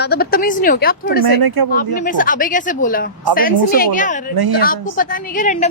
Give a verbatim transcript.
ज्यादा बदतमीज नहीं हो क्या आप? थोड़े से मैंने क्या बोला? आपने मेरे से अबे कैसे बोला? सेंस नहीं है क्या? आपको पता नहीं क्या रैंडम